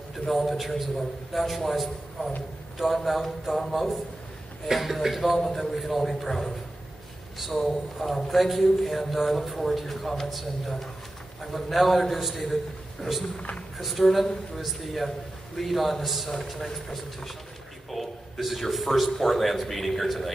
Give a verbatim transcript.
developed in terms of a naturalized um, dawn mouth, and uh, development that we can all be proud of. So um, thank you, and uh, I look forward to your comments. And uh, I'm going to now introduce David Kosternin, who is the uh, lead on this uh, tonight's presentation. People, this is your first Portlands meeting here tonight.